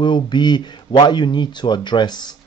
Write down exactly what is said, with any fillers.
will be what you need to address